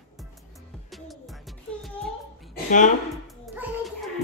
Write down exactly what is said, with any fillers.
Huh?